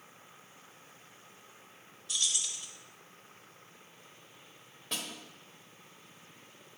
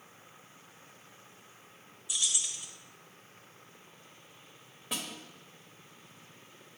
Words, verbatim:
(no speech)